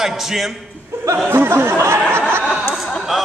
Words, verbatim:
Jim.